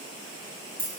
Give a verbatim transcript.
(no speech)